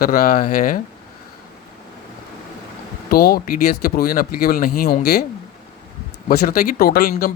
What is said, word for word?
कर रहा है तो टी डी एस के प्रोविजन एप्लीकेबल नहीं होंगे, बशर्ते कि टोटल इनकम